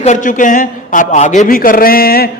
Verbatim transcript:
कर चुके हैं, आप आगे भी कर रहे हैं